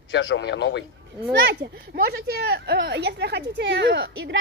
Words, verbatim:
Сейчас же у меня новый. Ну... Кстати, можете, э, если хотите э, играть